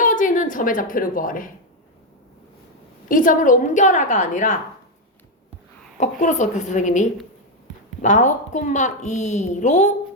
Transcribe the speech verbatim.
옮겨지는 점의 좌표를 구하래. 이 점을 옮겨라가 아니라 거꾸로 썼겠어 선생님이. 사, 이로